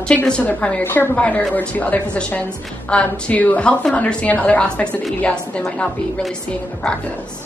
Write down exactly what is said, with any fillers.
take this to their primary care provider or to other physicians um, to help them understand other aspects of the E D S that they might not be really seeing in their practice.